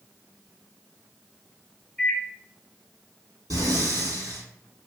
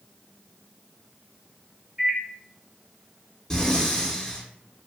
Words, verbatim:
(no speech)